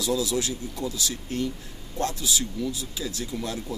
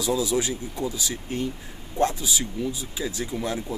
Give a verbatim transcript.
As ondas hoje encontram-se em quatro segundos, quer dizer que o mar encontra